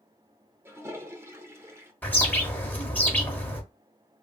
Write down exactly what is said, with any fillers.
(no speech)